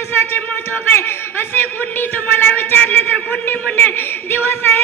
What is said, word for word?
महत्व काय असे कुणी तुम्हाला विचारले तर कुणी म्हणेल दिवस आहे